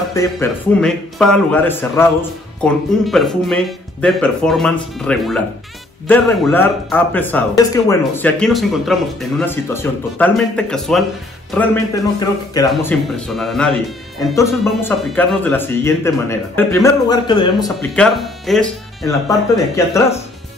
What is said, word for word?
Perfume para lugares cerrados con un perfume de performance regular, de regular a pesado. Es que bueno, si aquí nos encontramos en una situación totalmente casual, realmente no creo que queramos impresionar a nadie. Entonces vamos a aplicarnos de la siguiente manera. El primer lugar que debemos aplicar es en la parte de aquí atrás